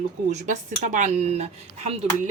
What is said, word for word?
لكوش، بس طبعا الحمد لله